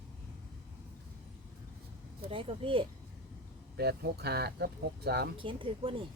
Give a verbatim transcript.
ตัวใดก็พี่แปดหกห้ากับหกสามเขียนถือว่านี่